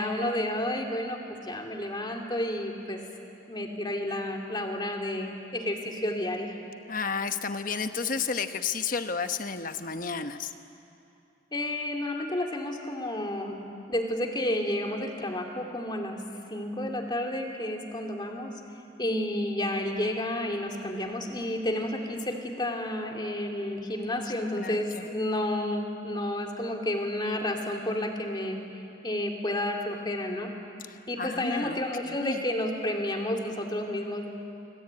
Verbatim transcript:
Hablo de: "Ay, bueno, pues ya me levanto y, pues, me tiro ahí la la hora de ejercicio diario". Ah, está muy bien. Entonces, el ejercicio lo hacen en las mañanas. Eh, normalmente lo hacemos como después de que llegamos del trabajo, como a las cinco de la tarde, que es cuando vamos, y ya él llega y nos cambiamos, y tenemos aquí cerquita el gimnasio, entonces Gimnasio. no no es como que una razón por la que me, eh, pueda dar flojera, ¿no? Y, pues, también me Ah, motiva mucho de okey. que nos premiamos nosotros mismos.